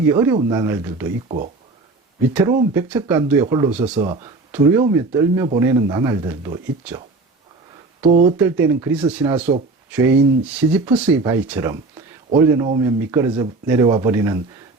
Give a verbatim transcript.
어려운 나날들도 있고 위태로운 백척간두에 홀로 서서 두려움에 떨며 보내는 나날들도 있죠. 또 어떨 때는 그리스 신화 속 죄인 시지프스의 바위처럼 올려놓으면 미끄러져 내려와 버리는